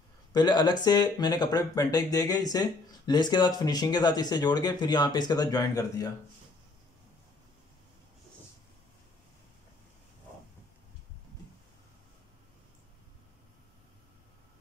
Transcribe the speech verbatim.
पहले अलग से मैंने कपड़े पेंटेक दे के इसे लेस के साथ फिनिशिंग के साथ इसे जोड़ के फिर यहाँ पे इसके साथ ज्वाइन कर दिया।